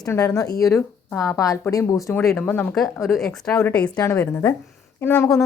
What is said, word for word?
Taste ഉണ്ടായിരുന്ന ഈ ഒരു പാൽപ്പൊടിയും ബൂസ്റ്റും കൂടി ഇടുമ്പോൾ നമുക്ക് ഒരു എക്സ്ട്രാ ഒരു ടേസ്റ്റാണ് വരുന്നത്. ഇനി നമുക്കൊന്ന്